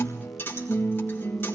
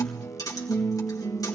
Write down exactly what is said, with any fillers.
(no speech)